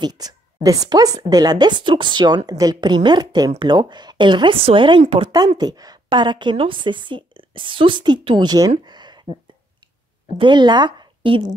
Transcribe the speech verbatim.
Después de la destrucción del primer templo, el rezo era importante para que no se sustituyan de la